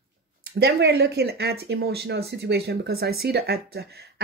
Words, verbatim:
Then we're looking at emotional situation, because I see that at uh,